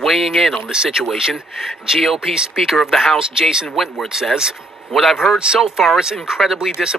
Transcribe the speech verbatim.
Weighing in on the situation, G O P Speaker of the House Jason Wentworth says, "What I've heard so far is incredibly disappointing.